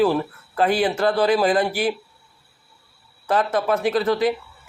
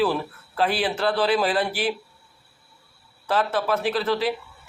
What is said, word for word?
देऊन काही यंत्राद्वारे महिलांची तात तपासणी करीत होते।